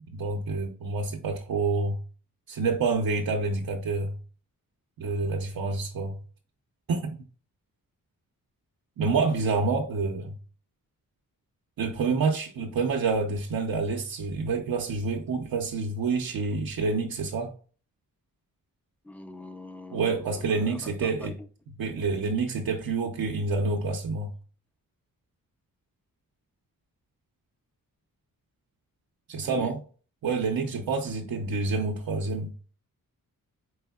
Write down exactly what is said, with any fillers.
Donc, euh, pour moi, c'est pas trop, ce n'est pas un véritable indicateur de la différence de score. Mais moi, bizarrement, euh, le premier match, le premier match de, de finale de l'Est, il va, il va se jouer où? Il va se jouer chez, chez les Knicks, c'est ça? Ouais, parce que les Hum, Knicks attends, pas étaient, tout. oui, les, les Knicks étaient plus haut que Indiana au classement. C'est ça, Oui. non? Ouais, les Knicks, je pense qu'ils étaient deuxième ou troisième.